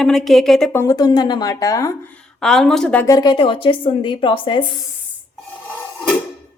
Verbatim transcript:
మన కేక్ అయితే పొంగుతుందన్నమాట. ఆల్మోస్ట్ దగ్గరికి అయితే వచ్చేస్తుంది ప్రాసెస్.